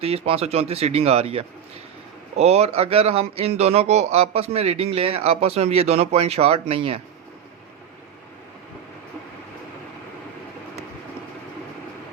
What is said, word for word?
तीस पाँच सौ चौंतीस रीडिंग आ रही है। और अगर हम इन दोनों को आपस में रीडिंग लें, आपस में भी ये दोनों पॉइंट शॉर्ट नहीं है।